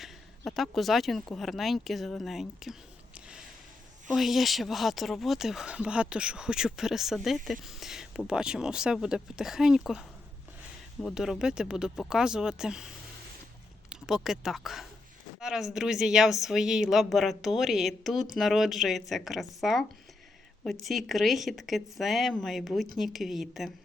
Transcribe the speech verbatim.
А так у затінку гарненькі, зелененькі. Ой, є ще багато роботи, багато що хочу пересадити. Побачимо, все буде потихеньку. Буду робити, буду показувати. Поки так. Зараз, друзі, я в своїй лабораторії. Тут народжується краса. Оці крихітки – це майбутні квіти.